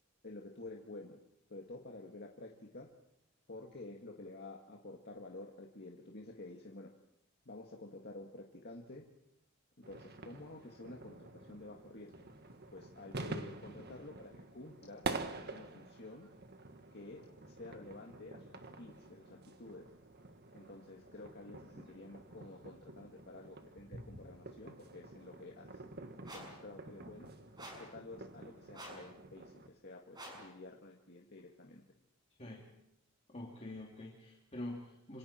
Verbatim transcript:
en lo que tú eres bueno, sobre todo para la primera práctica, porque es lo que le va a aportar valor al cliente. Tú piensas que dices, bueno, vamos a contratar a un practicante, entonces, ¿cómo hago que sea una contratación de bajo riesgo? Pues hay que contratarlo para que cumpla una función que sea relevante a sus skills, a sus aptitudes. Entonces, creo que alguien se sentiría más cómodo contratante para algo que tenga con programación, porque es en lo que has demostrado que es bueno, que tal vez algo que sea client basic, que sea pues lidiar con el cliente directamente. Sí, ok, ok. Pero vos